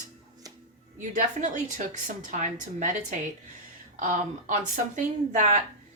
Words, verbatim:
you definitely took some time to meditate um, on something that